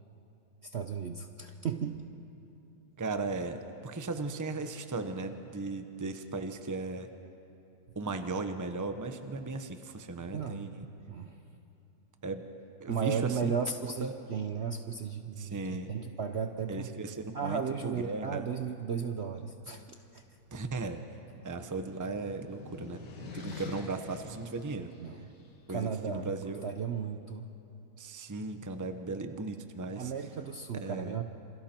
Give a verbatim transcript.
Estados Unidos. Cara, é. Porque Estados Unidos tem essa história, né? De, desse país que é o maior e o melhor, mas não é bem assim que funciona, né? Não. Tem. É, O maior visto e assim, melhor as custas de quem, né? As custas de, de- tem sim, que pagar até eles por. cresceram Ah, muito valeu por por guerra. Ah, dois mil, dois mil dólares. É, a saúde lá é loucura, né? Não tem como quebrar um braço fácil se não tiver dinheiro. Coisa que aqui no Canadá, Brasil, gostaria muito. sim, Canadá é bele- bonito demais. América do Sul, cara, é,